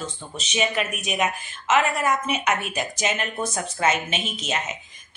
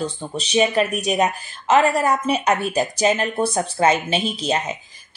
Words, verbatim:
दोस्तों को शेयर कर दीजिएगा। और अगर आपने अभी तक चैनल को सब्सक्राइब नहीं किया है